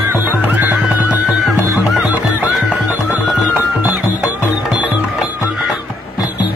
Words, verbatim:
(no speech)